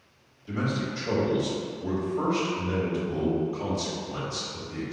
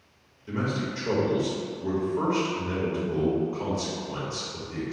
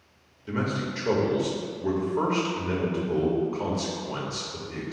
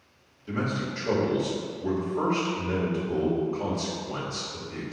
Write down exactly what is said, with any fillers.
Domestic troubles were the first inevitable consequence of the